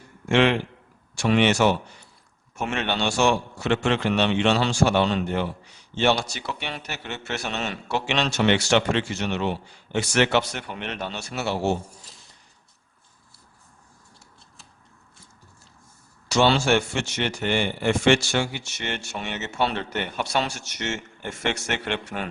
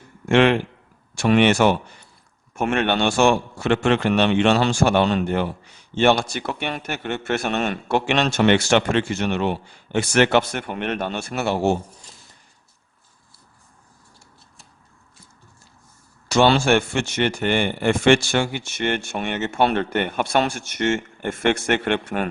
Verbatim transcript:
정리해서 범위를 나눠서 그래프를 그린 다음에 이런 함수가 나오는데요. 이와 같이 꺾인 형태 그래프에서는 꺾이는 점의 x좌표를 기준으로 x의 값의 범위를 나눠 생각하고 두함수 fg에 대해 f의 지역이 g의 정의역에 포함될 때 합성함수 g fx의 그래프는